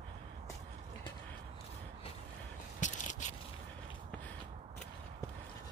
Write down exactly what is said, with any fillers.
(no speech)